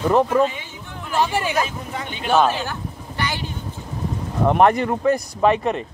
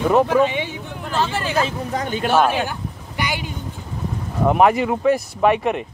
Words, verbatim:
रोप रोप माझी रुपेश बायकर आहे.